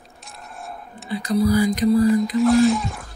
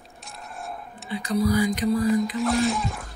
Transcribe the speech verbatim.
Oh, come on, come on, come on.